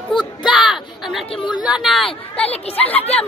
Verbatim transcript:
কুত্তা আমরা কি মূল্য নাই তাহলে কিসের লাগে